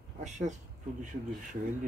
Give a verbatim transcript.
А сейчас тут еще дешевле.